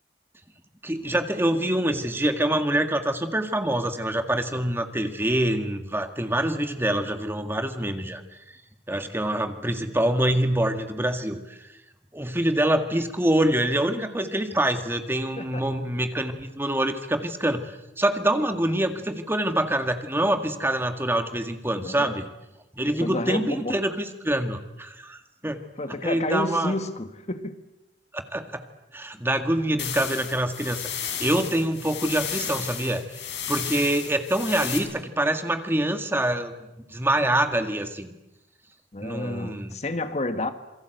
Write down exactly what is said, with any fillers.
Que já te- eu vi um esses dias que é uma mulher que ela tá super famosa, assim, ela já apareceu na T V, em va- tem vários vídeos dela, já virou vários memes já. Eu acho que é a principal mãe reborn do Brasil. O filho dela pisca o olho, ele é a única coisa que ele faz. Tem um mo- mecanismo no olho que fica piscando. Só que dá uma agonia, porque você fica olhando pra cara daqui, não é uma piscada natural de vez em quando, Aham. sabe? Ele fica Faz o uma tempo inteiro reboboca. piscando. Ca- Aí Cai dá um uma cisco. dá agonia de ficar vendo aquelas crianças. Eu tenho um pouco de aflição, sabia? Porque é tão realista que parece uma criança desmaiada ali, assim. É, Num... semi-acordado.